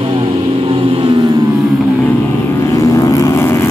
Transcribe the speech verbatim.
(no speech)